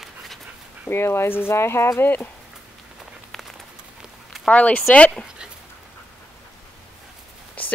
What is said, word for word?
realizes I have it. Harley, sit!